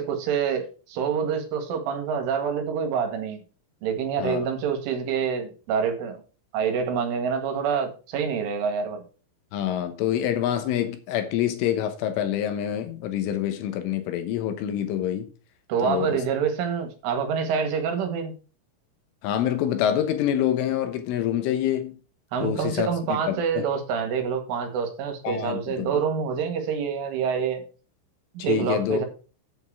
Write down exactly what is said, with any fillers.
कुछ से सौ दो सौ पाँच सौ हजार वाले तो कोई बात नहीं, लेकिन यार हाँ। एकदम से उस चीज के डायरेक्ट हाई रेट मांगेंगे ना तो थोड़ा सही नहीं रहेगा यार। हाँ तो एडवांस में एक एटलीस्ट एक हफ्ता पहले हमें रिजर्वेशन करनी पड़ेगी होटल की, तो भाई तो तो आप उस रिजर्वेशन आप अपनी साइड से कर दो फिर। हाँ मेरे को बता दो कितने लोग हैं और कितने रूम चाहिए, हम तो उस कम से हिसाब कम से मैं पांच करता है। दोस्त हैं, देख लो पांच दोस्त हैं, उसके हाँ हिसाब से तो दो रूम हो जाएंगे, सही है यार, या ये देख ठीक लो है, आप दो फिर।